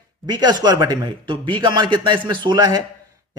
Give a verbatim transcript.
B का square बटे में, तो बी का मान कितना है इसमें सोलह है,